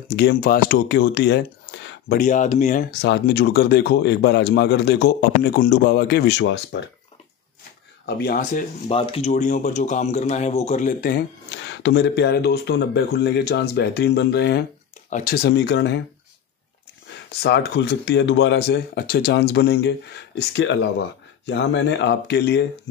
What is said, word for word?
Game fast okay होती है। बढ़िया आदमी है, साथ में जुड़कर देखो, एक बार आजमा कर देखो अपने कुंडू बाबा के विश्वास पर। अब यहाँ से बाद की जोड़ियों पर जो काम करना है वो कर लेते हैं। तो मेरे प्यारे दोस्तों, नब्बे खुलने के चांस बेहतरीन बन रहे हैं, अच्छे समीकरण हैं। साठ खुल सकती है दोबारा से, अच्छे चांस बनेंगे। इसके अलावा यहाँ मैंने आपके लिए